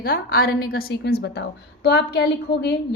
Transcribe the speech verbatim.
RNA का sequence बताओ, तो आप क्या लिखोगे,